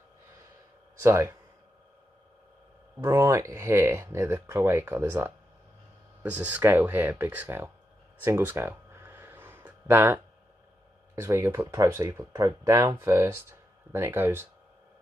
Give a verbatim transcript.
So, right here near the cloaca, there's that, there's a scale here, big scale, single scale. That is where you're going to put the probe. So you put the probe down first, then it goes